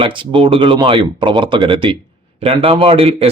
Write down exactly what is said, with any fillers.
Flux ബോർഡുകളുമായും പ്രവർത്തകരെത്തി. രണ്ടാം വാർഡിൽ